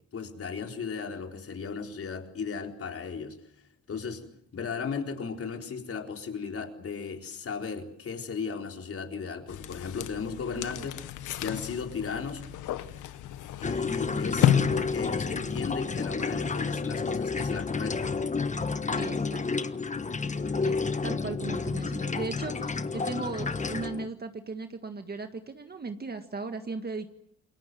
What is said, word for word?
pues darían su idea de lo que sería una sociedad ideal para ellos. Entonces, verdaderamente como que no existe la posibilidad de saber qué sería una sociedad ideal, porque por ejemplo tenemos gobernantes que han sido tiranos y que entienden que la manera en que hacen las cosas es la correcta. Tal cual como tú dices. De hecho, yo tengo una anécdota pequeña que cuando yo era pequeña, no, mentira, hasta ahora siempre